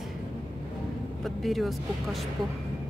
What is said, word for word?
под березку кашпо.